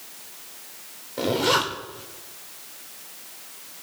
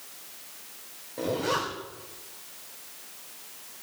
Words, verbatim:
(no speech)